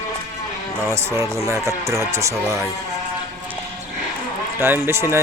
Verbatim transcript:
নামাজ পড়ার জন্য একাত্র হচ্ছে সবাই। টাইম বেশি নাই।